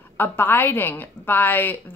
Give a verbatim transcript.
abiding by